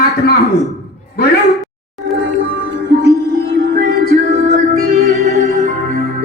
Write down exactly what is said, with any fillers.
आत्मा हूँ। बोलो।